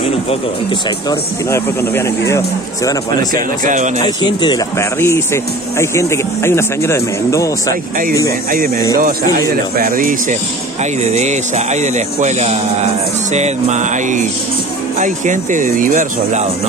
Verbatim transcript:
un poco en qué sector, que no después cuando vean el video se van a poner celosos. Hay gente de Las Perdices, hay gente que, hay una señora de Mendoza. Hay, hay, de, hay de Mendoza, eh, hay de Las Perdices, hay de Dehesa, hay de la escuela Sedma, hay, hay gente de diversos lados, ¿no?